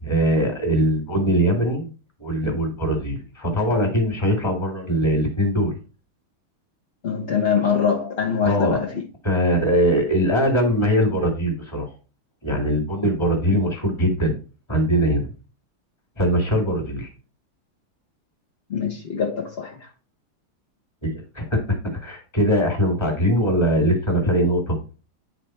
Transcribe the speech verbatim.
آه، البني اليمني وال- والبرازيلي، فطبعا اكيد مش هيطلع بره الاثنين دول. آه، تمام، قربت أنهي واحدة بقى اه فيه؟ فالاقدم هي البرازيل بصراحه، يعني البني البرازيلي مشهور جدا عندنا هنا، فالمشاه البرازيلي. ماشي، إجابتك صحيحة. كده احنا متعادلين ولا لسه انا فارق نقطه؟